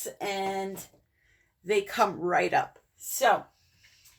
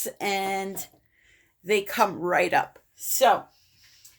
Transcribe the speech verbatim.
and they come right up. So